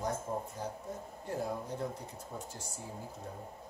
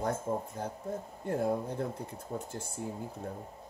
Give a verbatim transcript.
life bulb for that, but, you know, I don't think it's worth just seeing me glow.